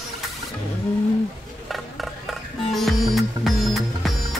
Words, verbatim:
Mm-hmm. Mm-hmm.